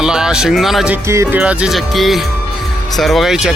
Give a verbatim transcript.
मला शेंगदाणा चिक्की, तिळाची चक्की, सर्व काही चक्की